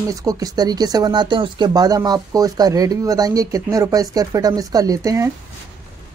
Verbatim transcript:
हम इसको किस तरीके से बनाते हैं, उसके बाद हम आपको इसका रेट भी बताएंगे कितने रुपए स्क्वायर फीट हम इसका लेते हैं।